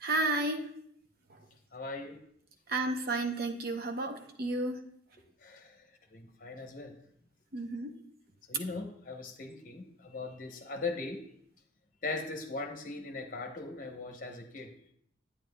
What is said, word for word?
Hi, How are you? I'm fine, thank you. How about you? Doing fine as well. Mm-hmm. So, you know, I was thinking about this other day. There's this one scene in a cartoon I watched as a kid.